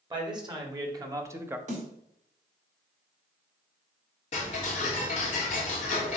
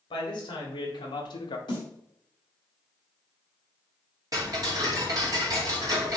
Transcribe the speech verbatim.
By this time, we had come up to the gar